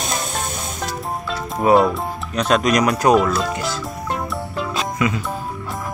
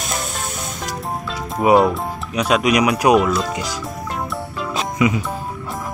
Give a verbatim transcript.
Wow, yang satunya mencolot guys.